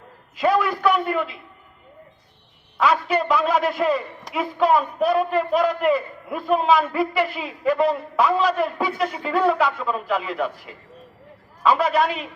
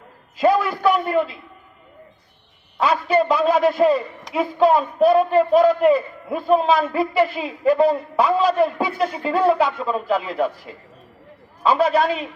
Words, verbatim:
সেও ইসকন বিরোধী। আজকে বাংলাদেশে ইসকন পরতে পরতে মুসলমান বিদ্বেষী এবং বাংলাদেশ বিদ্বেষী বিভিন্ন কার্যক্রম চালিয়ে যাচ্ছে। আমরা জানি